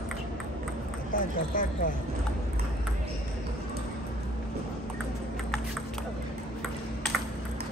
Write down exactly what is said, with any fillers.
Caca, caca.